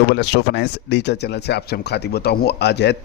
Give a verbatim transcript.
Global astro finance digital channel से आपसे मुखातिब होता हूँ। आज है